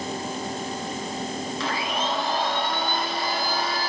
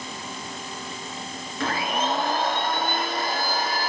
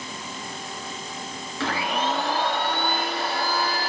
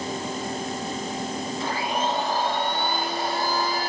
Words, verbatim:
(no speech)